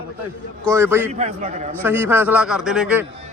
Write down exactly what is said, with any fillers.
ਕੋਈ ਬਈ ਸਹੀ ਫੈਸਲਾ ਕਰਦੇ ਨੇਗੇ।